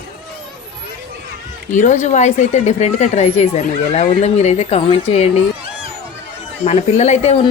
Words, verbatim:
ఈరోజు వాయిస్ అయితే డిఫరెంట్గా ట్రై చేశాను. ఎలా ఉందో మీరైతే కామెంట్ చేయండి. మన పిల్లలైతే